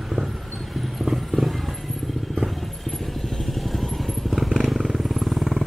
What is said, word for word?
(no speech)